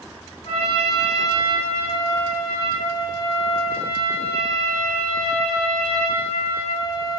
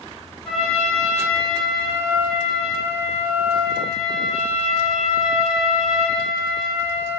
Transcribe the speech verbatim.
(no speech)